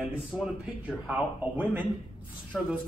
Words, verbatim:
And this is one picture how a woman struggles